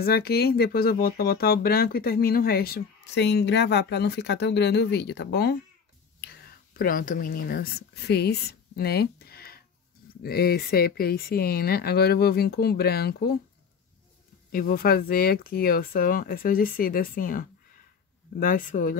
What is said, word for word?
aqui, depois eu volto pra botar o branco e termino o resto, sem gravar, pra não ficar tão grande o vídeo, tá bom? Pronto, meninas, fiz, né? É, sépia e siena. Agora eu vou vir com branco e vou fazer aqui, ó, só essas descidas assim, ó, das folhas.